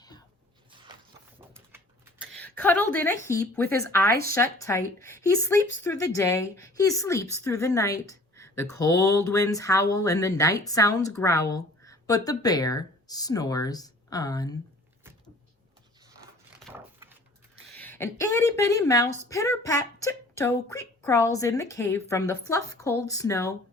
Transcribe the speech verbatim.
Cuddled in a heap with his eyes shut tight, he sleeps through the day, he sleeps through the night. The cold winds howl and the night sounds growl, but the bear snores on. An itty-bitty mouse, pitter-pat, tiptoe, creep crawls in the cave from the fluff cold snow.